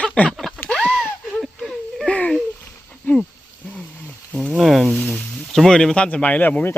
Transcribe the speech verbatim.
สมัยนี้มันทันสมัยแล้วผมไม่